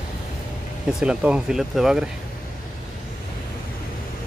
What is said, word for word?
Y se le antoja un filete de bagre.